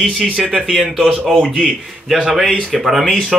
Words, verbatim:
Easy setecientos O G. Ya sabéis que para mí son